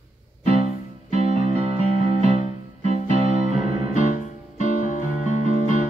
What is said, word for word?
(no speech)